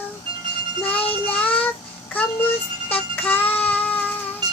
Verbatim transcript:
My love, kamusta ka?